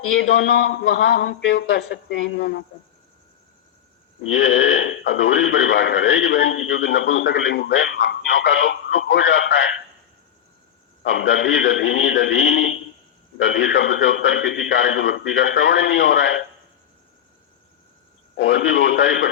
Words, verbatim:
ये दोनों वहाँ हम प्रयोग कर सकते हैं इन दोनों का। ये अधूरी परिभाषा रहेगी बहन जी, क्योंकि नपुंसक लिंग में भक्तियों का लोप लुप हो जाता है। अब दधी दधीनी दधीनी, दधी शब्द से उत्तर किसी कार्य की भक्ति का श्रवण नहीं हो रहा है। और भी बहुत सारी